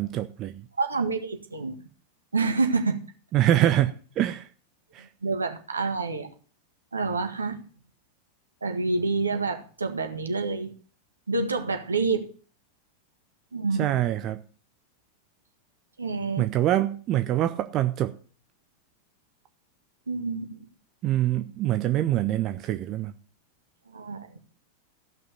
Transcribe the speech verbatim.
จบเลยก็ทำไม่ดีจริงดูแบบอะไรอ่ะแบบว่าฮะแบบวีดีจะแบบจบแบบนี้เลย ดูจบแบบรีบใช่ครับเหมือนกับว่าเหมือนกับว่าตอนจบอืมเหมือนจะไม่เหมือนในหนังสือด้วยมั้ง